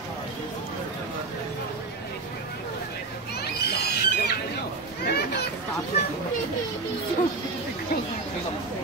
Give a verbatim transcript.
Stop it.